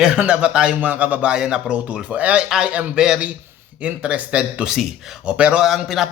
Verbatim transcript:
Meron na ba tayong mga kababayan na Pro Tulfo? I, I am very interested to see. O, pero ang pinap